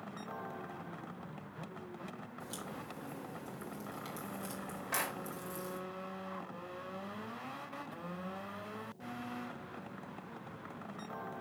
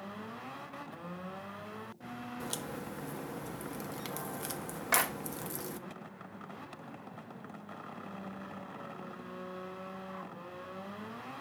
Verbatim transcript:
(no speech)